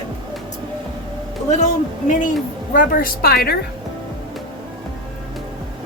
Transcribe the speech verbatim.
little mini rubber spider.